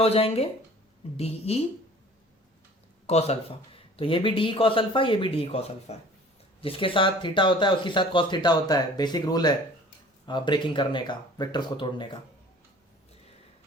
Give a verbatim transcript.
हो जाएंगे DE cos alpha. तो ये भी डीई कॉस अल्फा, ये भी डीई कॉस अल्फा है। जिसके साथ थीटा होता है उसके साथ कॉस थीटा होता है, बेसिक रूल है ब्रेकिंग करने का, वेक्टर्स को तोड़ने का।